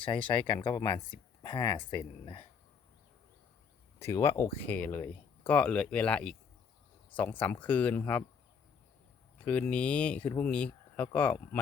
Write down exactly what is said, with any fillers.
ใช้ใช้กันก็ประมาณสิบห้าเซนนะถือว่าโอเคเลยก็เหลือเวลาอีก สองถึงสาม คืนครับคืนนี้คืนพรุ่งนี้แล้วก็